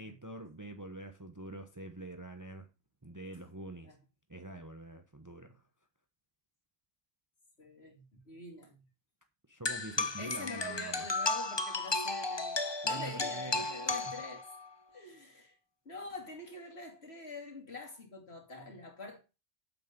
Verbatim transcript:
Terminator, B, Volver al Futuro, C, Blade Runner, D, Los Goonies. Claro. Es la de Volver al Futuro. Sí, divina. Yo confieso que esa no la voy a poner porque me la sé. No la tenés que ver las tres. No, tenés que ver las tres, es un clásico total. Aparte